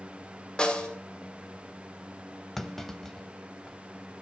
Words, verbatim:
(no speech)